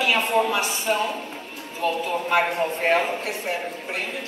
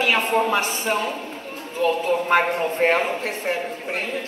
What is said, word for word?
Minha formação do autor Mário Novello recebe o prêmio